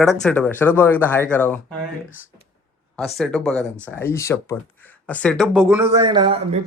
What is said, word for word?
कडक सेटअप आहे. शरद भाऊ एकदा हाय करावं. हा सेटअप बघा त्यांचा. आई शपथ, सेटअप बघूनच आहे ना मी